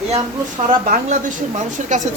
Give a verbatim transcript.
এই আমগুলো সারা বাংলাদেশের মানুষের কাছে